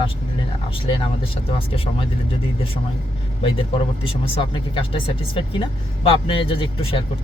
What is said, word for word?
আসলেন আসলেন আমাদের সাথেও আজকে সময় দিলেন, যদি ঈদের সময় বা ঈদের পরবর্তী সময়, সো আপনাকে কাজটা স্যাটিসফাইড কিনা বা আপনি যদি একটু শেয়ার করতে